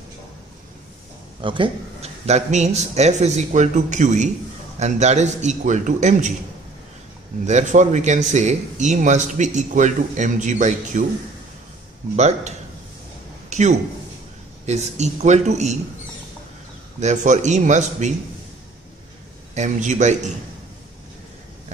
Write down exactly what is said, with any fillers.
Okay, that means F is equal to Q E and that is equal to M G. Therefore, we can say E must be equal to M G by Q, but Q is equal to E. Therefore, E must be M G by E.